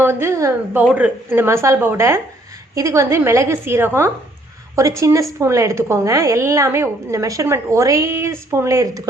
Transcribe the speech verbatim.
வந்து பவுட்ரு, இந்த மசால் பவுடர். இதுக்கு வந்து மிளகு சீரகம் ஒரு சின்ன ஸ்பூனில் எடுத்துக்கோங்க. எல்லாமே இந்த மெஷர்மெண்ட் ஒரே ஸ்பூன்லேயே எடுத்துக்கோங்க.